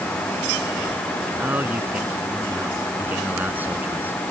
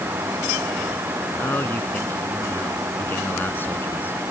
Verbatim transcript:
Oh, you can't. No, no, I'm getting a lot of surgery.